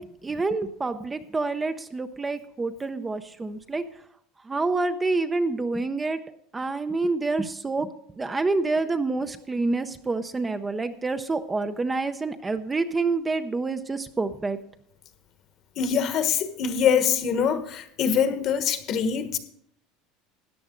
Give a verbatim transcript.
Even public toilets look like hotel washrooms. Like, how are they even doing it? I mean, they're so, I mean, they're the most cleanest person ever. Like, they're so organized, and everything they do is just perfect. Yes, yes, you know, even the streets